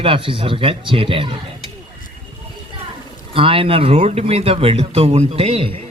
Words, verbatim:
ఆఫీసర్గా చేరారు. ఆయన రోడ్డు మీద వెళుతూ ఉంటే